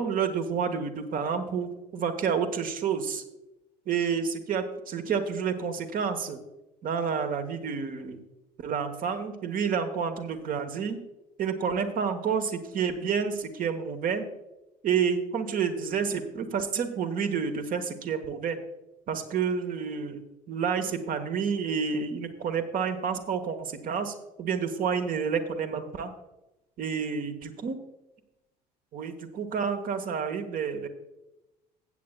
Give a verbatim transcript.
leur devoir de, de parents pour, pour vaquer à autre chose. Et ce qui a, ce qui a toujours les conséquences dans la, la vie de, de l'enfant, que lui, il est encore en train de grandir, il ne connaît pas encore ce qui est bien, ce qui est mauvais. Et comme tu le disais, c'est plus facile pour lui de, de faire ce qui est mauvais, parce que euh, là, il s'épanouit et il ne connaît pas, il ne pense pas aux conséquences, ou bien des fois, il ne les connaît même pas. Et du coup, oui, du coup, quand, quand ça arrive, les, les